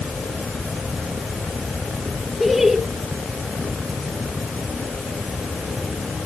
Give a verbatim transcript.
(no speech)